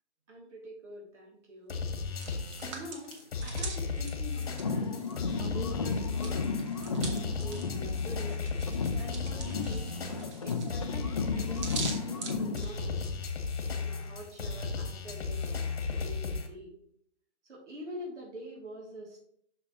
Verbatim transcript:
I'm pretty good, thank you. You know, I have been thinking about how we have spent so much time yesterday, and honestly, it felt like yesterday was not just a hot shower after a rainy day. So even if the day was uh,